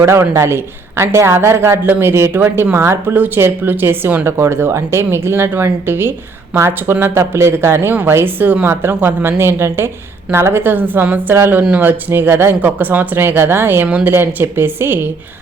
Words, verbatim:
కూడా ఉండాలి. అంటే ఆధార్ కార్డులో మీరు ఎటువంటి మార్పులు చేర్పులు చేసి ఉండకూడదు. అంటే మిగిలినటువంటివి మార్చుకున్న తప్పులేదు, కానీ వయసు మాత్రం కొంతమంది ఏంటంటే నలభై తొమ్మిది సంవత్సరాలు వచ్చినాయి కదా, ఇంకొక సంవత్సరమే కదా, ఏముందిలే అని చెప్పేసి